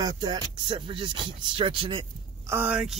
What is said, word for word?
about that, except for just keep stretching it. I keep